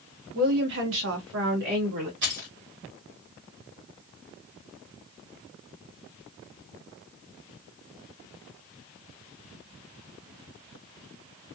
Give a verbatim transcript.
William Henshaw frowned angrily.